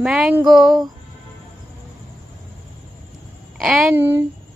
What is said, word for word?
mango, N